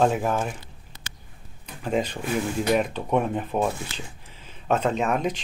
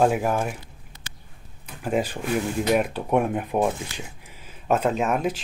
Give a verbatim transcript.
alle gare. Adesso io mi diverto con la mia forbice a tagliarle